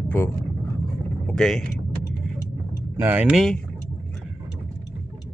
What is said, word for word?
Bu. Oke. Nah, ini